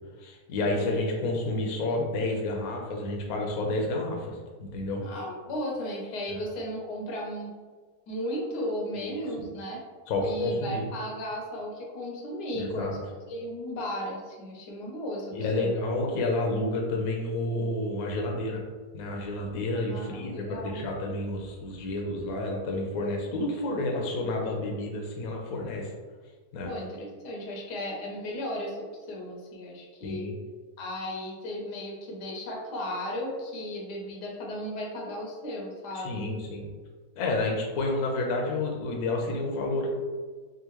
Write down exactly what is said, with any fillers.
E aí, se a gente consumir só dez garrafas, a gente paga só dez garrafas, entendeu? Ah, boa também, porque aí É. você não compra mu- muito ou Isso. menos, né? Só o que E vai consumir. pagar só o que consumir, como se Exato. fosse um bar, assim. Achei uma boa essa E é opção. legal que ela aluga também o, a geladeira, né? A geladeira e o Ah, freezer para legal. deixar também os, os gelos lá. Ela também fornece tudo que for relacionado à bebida, assim, ela fornece, né? Pô, interessante. Eu acho que é, é melhor essa opção, assim. Eu acho que Sim, aí você meio que deixa claro que bebida cada um vai pagar o seu, sabe? sim, sim. É, a gente põe, um- na verdade, o, o ideal seria um valor